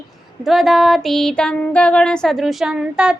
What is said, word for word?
द्वदातीतं गगनसदृशं तत्